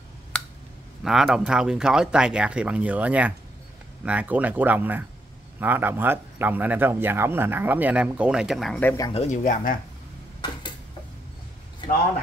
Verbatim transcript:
Đó, đồng thau viên khối, tay gạt thì bằng nhựa nha. Nè, củ này củ đồng nè. Đó, đồng hết. Đồng này anh em thấy không, vàng ống nè, nặng lắm nha anh em. Củ này chắc nặng, đem cân thử nhiều gram ha. Nó nặng.